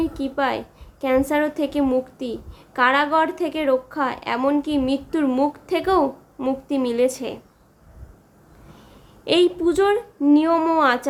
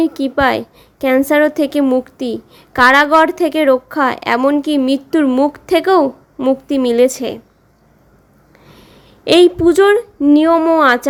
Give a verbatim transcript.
কি পায়? ক্যান্সারও থেকে মুক্তি, কারাগার থেকে রক্ষা, এমনকি মৃত্যুর মুখ থেকেও মুক্তি মিলেছে। এই পুজোর নিয়ম ও আচার